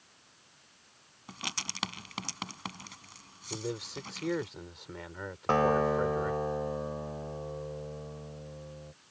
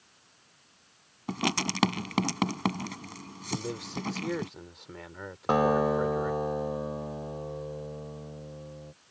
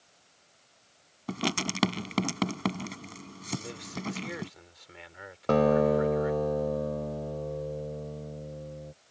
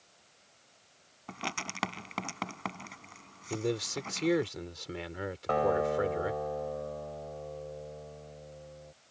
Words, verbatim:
He lived six years in this manner at the court of Frederick.